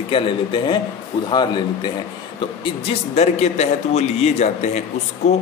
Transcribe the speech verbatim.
क्या ले लेते हैं, उधार ले लेते हैं। तो जिस दर के तहत वो लिए जाते हैं उसको